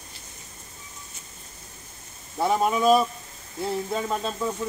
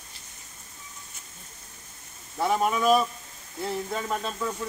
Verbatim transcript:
যারা মানলো এই ইন্দ্রাণী মাধ্যম করে